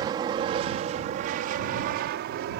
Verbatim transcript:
(no speech)